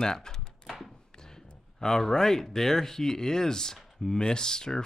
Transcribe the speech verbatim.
Snap. All right, there he is, Mister